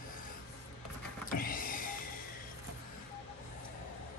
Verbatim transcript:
(no speech)